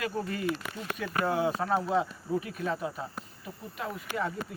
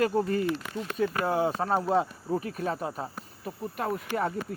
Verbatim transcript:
को भी चुप से सना हुआ रोटी खिलाता था, तो कुत्ता उसके आगे पीछे